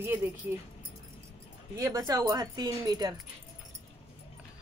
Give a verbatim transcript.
ये देखिए ये बचा हुआ है तीन मीटर।